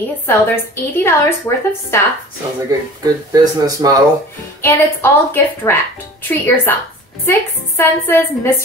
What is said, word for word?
So there's eighty dollars worth of stuff. Sounds like a good business model. And it's all gift wrapped. Treat yourself. Six Senses Mystery